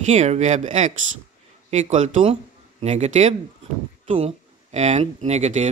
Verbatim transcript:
here we have x equal to negative two and negative